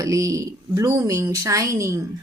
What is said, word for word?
blooming, shining.